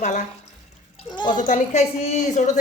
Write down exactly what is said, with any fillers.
পালা কত তালি খাইছি ছোট